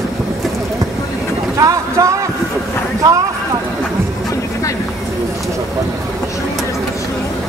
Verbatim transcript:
Czas, czas! Czas!